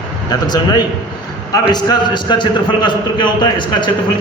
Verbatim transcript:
यहाँ तक समझ आई। अब इसका इसका क्षेत्रफल का सूत्र क्या होता है, इसका क्षेत्रफल